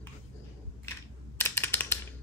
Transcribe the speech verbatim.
(no speech)